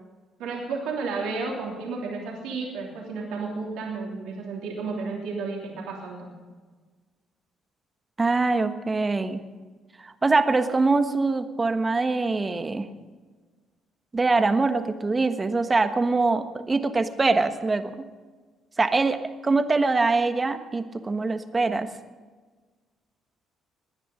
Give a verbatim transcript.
Pero después cuando la veo confirmo que no es así, pero después si no estamos juntas me empiezo a sentir como que no entiendo bien qué está pasando. Ay, ok. O sea, pero es como su forma de, de dar amor, lo que tú dices. O sea, como, ¿y tú qué esperas luego? O sea, él, ¿cómo te lo da ella y tú cómo lo esperas?